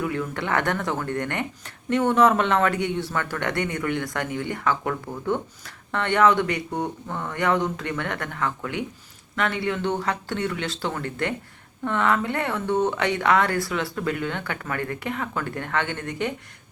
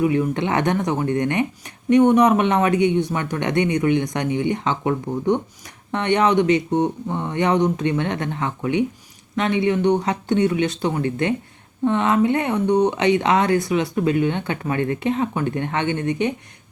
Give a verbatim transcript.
ಈರುಳ್ಳಿ ಉಂಟಲ್ಲ ಅದನ್ನು ತೊಗೊಂಡಿದ್ದೇನೆ. ನೀವು ನಾರ್ಮಲ್ ನಾವು ಅಡುಗೆ ಯೂಸ್ ಮಾಡ್ಕೊಂಡು ಅದೇ ಈರುಳ್ಳಿನ ಸಹ ನೀವು ಇಲ್ಲಿ ಹಾಕ್ಕೊಳ್ಬೋದು. ಯಾವುದು ಬೇಕು, ಯಾವುದು ಉಂಟು ನಿಮ್ಮ ಮನೆ ಅದನ್ನು ಹಾಕ್ಕೊಳ್ಳಿ. ನಾನಿಲ್ಲಿ ಒಂದು ಹತ್ತು ಈರುಳ್ಳಿ ಅಷ್ಟು ತೊಗೊಂಡಿದ್ದೆ. ಆಮೇಲೆ ಒಂದು ಐದು ಆರು ಎಸಳಷ್ಟು ಬೆಳ್ಳುಳ್ಳಿನ ಕಟ್ ಮಾಡಿದ್ದಕ್ಕೆ ಹಾಕ್ಕೊಂಡಿದ್ದೇನೆ. ಹಾಗೆಯೇ ಇದಕ್ಕೆ